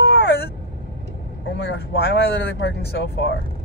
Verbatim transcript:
Oh my gosh, why am I literally parking so far?